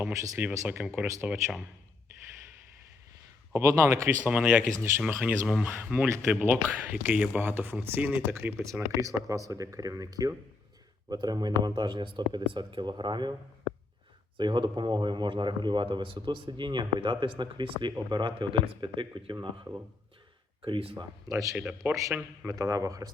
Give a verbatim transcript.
тому числі і високим користувачам. Обладнали крісло ми найякіснішим механізмом мультиблок, який є багатофункційний та кріпиться на крісла класу для керівників. Витримує навантаження сто п'ятдесят кілограмів. За його допомогою можна регулювати висоту сидіння, гойдатись на кріслі, обирати один з п'яти кутів нахилу крісла. Далі йде поршень, металева хрест.